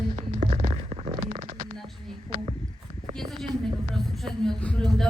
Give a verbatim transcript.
znaczniku. Niecodzienny po prostu przedmiot, który udało